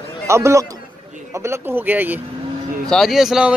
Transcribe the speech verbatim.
अब लक अब लक हो गया ये। साजिद अस्सलाम